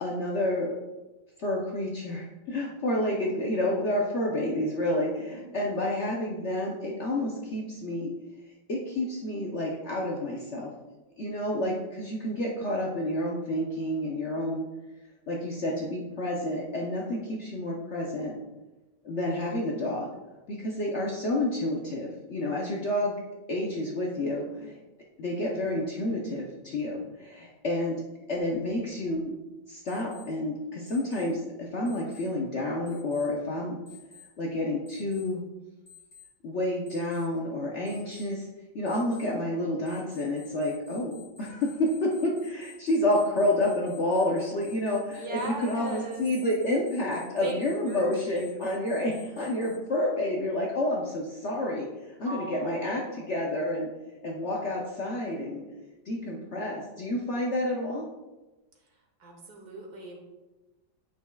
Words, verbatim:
another fur creature, four-legged, you know, our fur babies, really, and by having them, it almost keeps me it keeps me, like, out of myself, you know, like, 'cause you can get caught up in your own thinking and your own like you said, to be present, and nothing keeps you more present than having a dog because they are so intuitive, you know, as your dog ages with you, th they get very intuitive to you, and and it makes you stop and 'cause sometimes if I'm, like, feeling down or if I'm, like, getting too weighed down or anxious, you know, I'll look at my little Dachshund, it's like, "Oh." She's all curled up in a ball or sleep you know, and you Yeah, can almost see yes. the impact of They your emotions on your a on your fur baby, you're like, "Oh, I'm so sorry. I'm gonna get my Aw. act together and and walk outside and decompress." Do you find that at all? Absolutely.